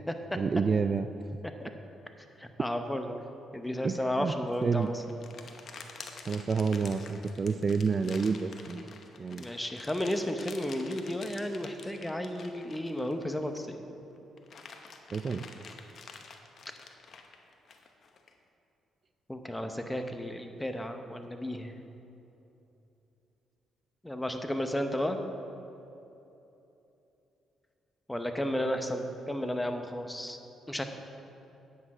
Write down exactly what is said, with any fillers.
الإجابة اه برضه ادريس عليه السلام، ما اعرفش الموضوع بتاع سيدنا مصر. أنا صراحة برضه معرفش، كنت أقول سيدنا داوود بس يعني. ماشي، خمن اسم الفيلم من دي ودي بقى، يعني محتاج عيل ايه مولود في سبعة وتسعين. تايتانيك. ممكن على ذكائك ال- البارع والنبيه. يلا عشان تكمل سنة انت بقى، ولا كمل انا احسن؟ كمل انا يا عم خلاص، مش هك...